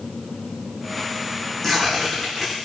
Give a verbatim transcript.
(no speech)